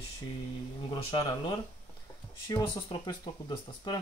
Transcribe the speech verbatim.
și îngroșarea lor și o să stropesc tot cu de asta. Sperăm